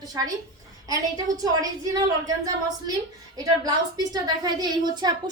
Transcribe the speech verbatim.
Sari and এটা হচ্ছে original organza muslin. এটার ব্লাউজ পিসটা দেখাই দিই। এই হচ্ছে আপু